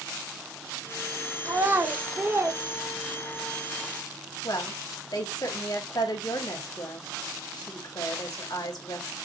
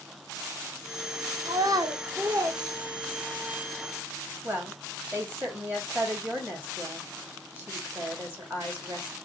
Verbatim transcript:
Well, they certainly have feathered your nest well, she declared as her eyes rested